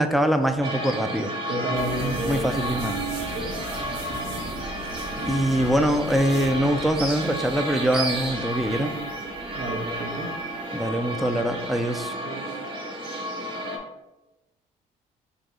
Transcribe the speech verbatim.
acaba la magia un poco rápido. Muy fácil, muy mal. Y bueno, eh, me gustó bastante nuestra charla, pero yo ahora mismo me tengo que ir. Dale, un gusto hablar. Adiós.